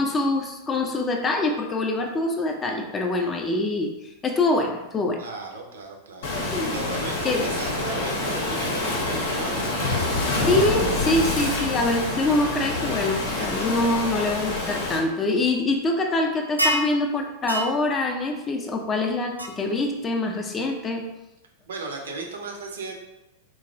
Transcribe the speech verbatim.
sus, con sus detalles, porque Bolívar tuvo sus detalles, pero bueno, ahí estuvo bueno, estuvo bueno. Claro, claro, claro. ¿Qué dices? Sí, sí, sí, sí, a veces uno cree que bueno, a uno no le va a gustar tanto. ¿Y, y tú qué tal? ¿Qué te estás viendo por ahora en Netflix? ¿O cuál es la que viste más reciente? Bueno, la que he visto más reciente